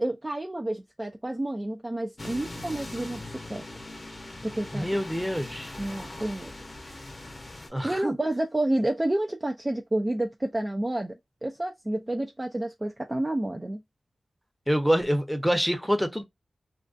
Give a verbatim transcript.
Eu caí uma vez de bicicleta, quase morri, nunca mais, nunca mais vi uma bicicleta. Porque, sabe, Meu Deus! Não, eu não gosto da corrida. Eu peguei uma antipatia de corrida porque tá na moda. Eu sou assim, eu pego antipatia das coisas que estão na moda, né? Eu gosto, eu, eu gosto de ir contra tudo,